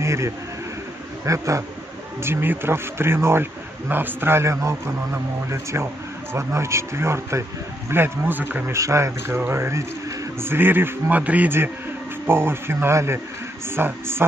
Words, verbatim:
мире. Это Димитров три ноль на Australian Open, он ему улетел в одной четвертой. Блять, музыка мешает говорить. Зверев в Мадриде в полуфинале. Со, со